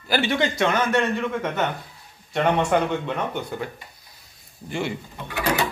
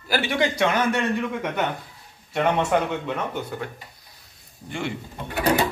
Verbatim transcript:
અને બીજો કંઈક ચણા અંદર અંજળો કંઈક હતા, ચણા મસાલો કંઈક બનાવતો હશે ભાઈ, જોયું.